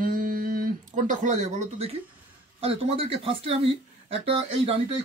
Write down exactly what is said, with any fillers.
কোনটা খোলা যায় বলো তো দেখি। আচ্ছা তোমাদেরকে ফার্স্টে আমি একটা এই রানীটাই